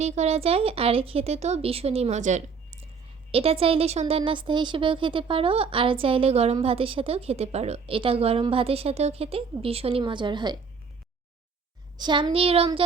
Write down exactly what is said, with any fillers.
করা যায় আর খেতে তো ভীষণই মজার। এটা চাইলে সন্ধ্যার নাস্তা হিসেবেও খেতে পারো আর চাইলে গরম ভাতের সাথেও খেতে পারো। এটা গরম ভাতের সাথেও খেতে ভীষণই মজার হয়। সামনে রমজান